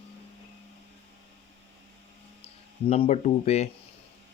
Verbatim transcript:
number two पे